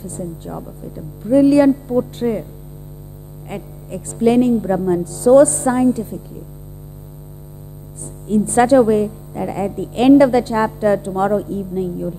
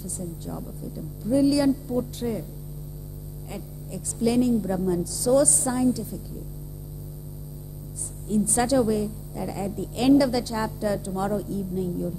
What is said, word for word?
magnificent job of it, a brilliant portrayal at explaining Brahman so scientifically, in such a way that at the end of the chapter tomorrow evening you'll